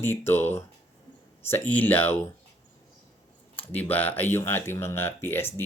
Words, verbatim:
dito sa ilaw, 'di ba, ay yung ating mga P S D